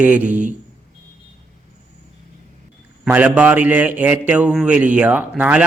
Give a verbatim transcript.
ശരി. മലബാറിലെ ഏറ്റവും വലിയ നാലാം